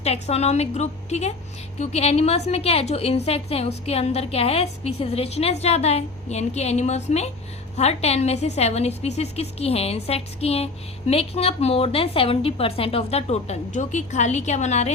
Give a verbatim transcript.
taxonomic group, ठीक है, क्योंकि एनिमल्स में क्या है, जो इंसेक्ट्स हैं उसके अंदर क्या है, स्पीसीज रिचनेस ज़्यादा है, यानी कि एनिमल्स में हर टेन में से सेवन स्पीसीज किसकी हैं, इंसेक्ट्स की हैं, making up more than seventy percent of the total, जो कि खाली क्या बना रहे हैं,